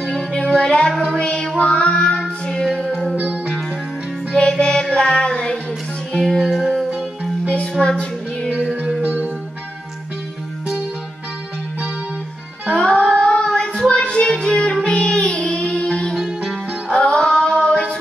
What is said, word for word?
We do whatever we want to. David, Lila, here's to you. This one's for you. Oh, it's what you do to me.